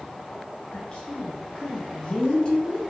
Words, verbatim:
A key. Good. You do it.